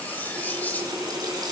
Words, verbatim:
(no speech)